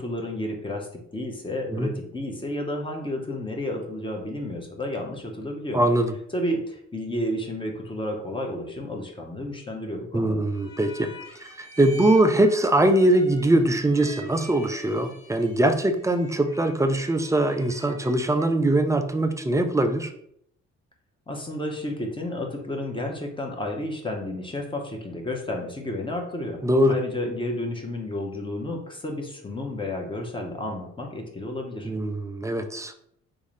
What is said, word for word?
suların yeri plastik değilse, Hı hı. pratik değilse ya da hangi atığın nereye atılacağı bilinmiyorsa da yanlış atılabiliyor. Anladım. Tabii bilgiye erişim ve kutulara kolay ulaşım alışkanlığı güçlendiriyor bu konuda. Hımm, peki. E, bu hepsi aynı yere gidiyor düşüncesi nasıl oluşuyor? Yani gerçekten çöpler karışıyorsa insan çalışanların güvenini arttırmak için ne yapılabilir? Aslında şirketin atıkların gerçekten ayrı işlendiğini şeffaf şekilde göstermesi güveni artırıyor. Doğru. Ayrıca geri dönüşümün yolculuğunu kısa bir sunum veya görselle anlatmak etkili olabilir. Hımm, evet.